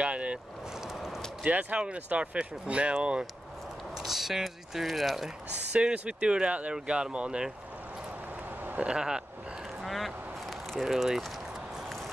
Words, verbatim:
Got it, man. Dude, that's how we're gonna start fishing from now on. As soon as we threw it out there. As soon as we threw it out there, we got them on there. Get released.